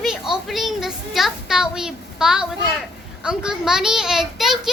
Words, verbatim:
We'll be opening the stuff that we bought with our uncle's money, and thank you.